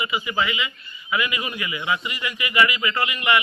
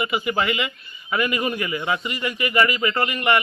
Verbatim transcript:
कसे पाहिले आणि निघून गेले. रात्री त्यांची गाडी पेट्रोलिंगला